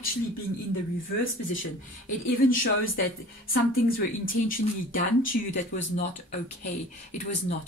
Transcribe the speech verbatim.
actually being in the reverse position. It even shows that some things were intentionally done to you that was not okay. It was not